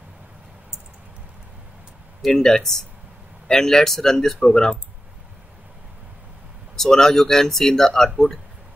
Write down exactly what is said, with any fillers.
index, and let's run this program. So now you can see in the output